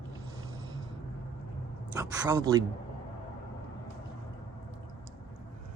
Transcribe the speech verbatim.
I'll probably